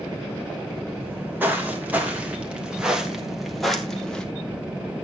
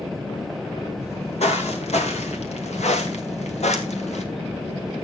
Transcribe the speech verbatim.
(no speech)